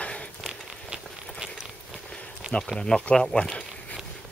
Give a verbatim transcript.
Not going to knock that one.